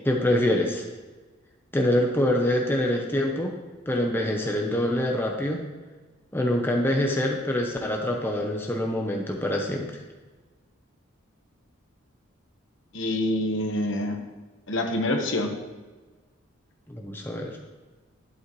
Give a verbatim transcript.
¿Qué prefieres? ¿Tener el poder de detener el tiempo, pero envejecer el doble de rápido? ¿O nunca envejecer, pero estar atrapado en un solo momento para siempre? Y eh, la primera opción. Vamos a ver.